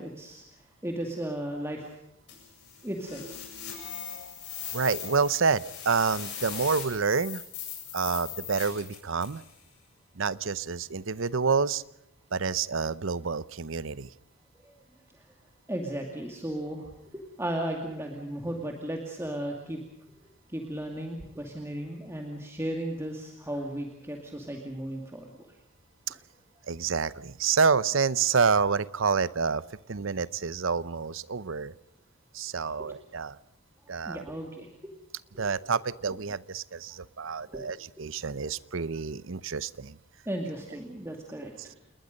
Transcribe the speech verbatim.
It's, it is uh, life itself. Right, well said. Um, the more we learn, uh, the better we become, not just as individuals, but as a global community. Exactly. So I, I couldn't agree more. But let's uh, keep keep learning, questioning, and sharing this how we kept society moving forward. Exactly. So since uh, what do you call it, uh, fifteen minutes is almost over, so the the Yeah. Okay. the topic that we have discussed about the education is pretty interesting. Interesting. That's correct.